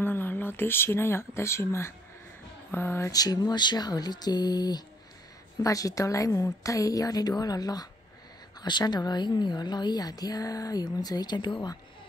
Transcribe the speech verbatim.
nó là lo tí xí nó nhở tí xí mà ờ chỉ mua xe ở đi chị bà chị tao lấy một thay yếu để đứa là lo họ sang đầu rồi nhiều lo ý à thì dùng dưới cho đứa à